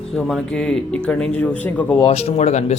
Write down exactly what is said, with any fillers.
So మనకి ఇక్కడ నుంచి చూస్తే ఇంకొక వాష్రూమ్ కూడా కనిపిస్తుంది.